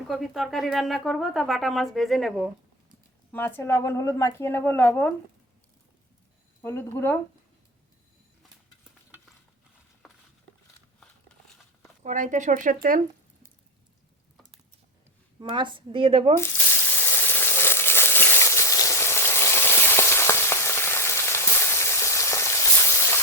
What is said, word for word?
ফুলকপির তরকারি রান্না করব, তা বাটা মাছ ভেজে নেব। মাছে লবণ হলুদ মাখিয়ে নেব, লবণ হলুদ গুঁড়ো, কড়াইতে সরষের তেল, মাছ দিয়ে দেব,